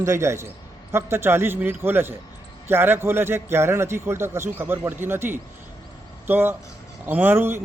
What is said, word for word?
થઈ જાય છે. ફક્ત ચાલીસ મિનિટ ખોલે છે. ક્યારે ખોલે છે ક્યારે નથી ખોલતા કશું ખબર પડતી નથી. તો અમારું